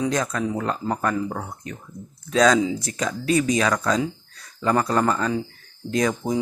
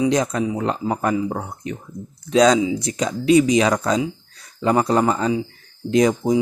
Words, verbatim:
dia akan mulak makan broh Q. Dan jika dibiarkan, lama-kelamaan dia pun